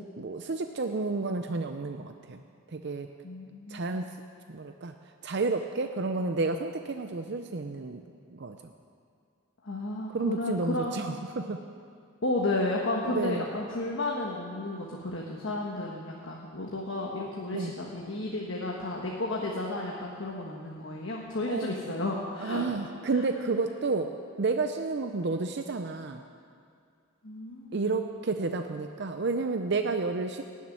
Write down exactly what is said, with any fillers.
뭐 수직적인 거는 전혀 없는 것 같아요. 되게 음. 자연, 뭐랄까, 자유롭게 그런 거는 내가 선택해가지고 쓸 수 있는 거죠. 아, 그런 복지 너무 그럼, 좋죠. 오, 네. 약간 근데 네. 약간 불만은 없는 거죠. 그래도 사람들은 약간 뭐 너가 이렇게 오래 쉬다 보니 네 일이 내가 다 내 거가 되잖아. 약간 그런 건 없는 거예요? 저희는 좀 있어요. 아, 근데 그것도 내가 쉬는 만큼 너도 쉬잖아. 음. 이렇게 되다 보니까 왜냐면 내가 열을 쉬